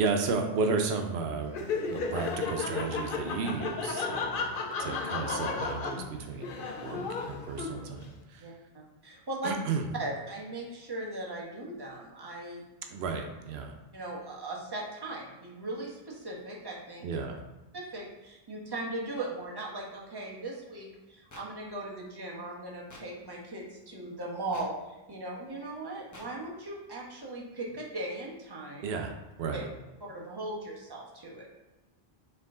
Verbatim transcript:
Yeah, so what are some uh, practical strategies that you use to kind of set boundaries between work and personal time? Well, like I said, I make sure that I do them. I, Right. Yeah. you know, a, a set time. Be really specific. I think if Yeah. you're specific, you tend to do it more. Not like, okay, this week I'm going to go to the gym or I'm going to take my kids to the mall. You know, you know what? Why don't you actually pick a day and time Yeah. Right. and sort of hold yourself to it?